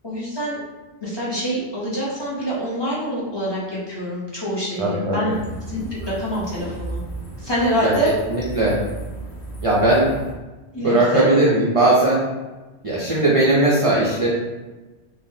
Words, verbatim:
O yüzden mesela bir şey alacaksam bile online ol olarak yapıyorum çoğu Tabii, şeyi. tabii. Ben kesinlikle bırakamam telefonu. Sen Ya, herhâlde kesinlikle. Ya, ben ileride bırakabilirim. Bazen ya, şimdi benim mesela, işte